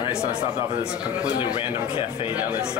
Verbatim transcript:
Alright, so I stopped off at this completely random cafe down this side.